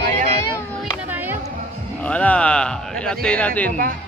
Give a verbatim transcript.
Tayo, umuwi na tayo. Wala, natin natin.